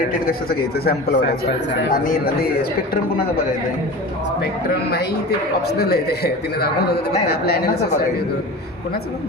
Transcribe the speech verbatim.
Rated कशाचं घ्यायचं sample वाढायचं आणि ते स्पेक्ट्रम कुणाचं बघायचं आहे? स्पेक्ट्रम नाही, ते ऑप्शनल आहे, ते तिने दाखवलं होतं. नाही आपल्या ॲनिमलचं बघायचं. कुणाचं